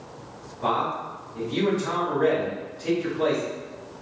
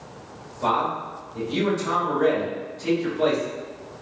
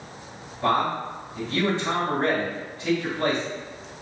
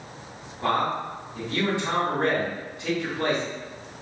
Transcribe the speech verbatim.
Bob, if you and Tom are ready, take your places.